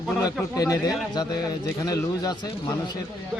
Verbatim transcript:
একটু টেনে দেয় যাতে যেখানে লুজ আছে মানুষের